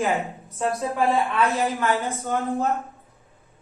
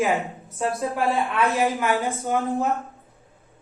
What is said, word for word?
सबसे पहले आई आई minus one हुआ,